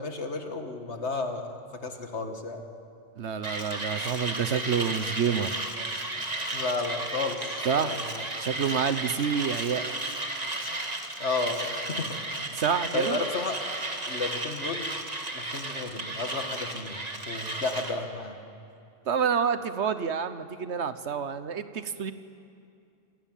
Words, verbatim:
باشا يا باشا، وبعدها فكس لي خالص يعني. لا لا لا، ده صاحبك ده شكله مش جيمر. لا لا خالص. صح. شكله معاه البي سي هي. اه. صح طيب انا كده. بصراحه اللعبتين دول محتاج نادي عايز العب حاجه فيهم ومش لاقي حد العب معاه. طب انا وقتي فاضي يا عم، ما تيجي نلعب سوا؟ انا ايه التكست دي؟